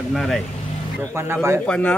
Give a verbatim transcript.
आहे. रोपांना